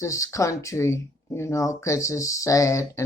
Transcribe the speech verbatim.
this country, you know, because it's sad. And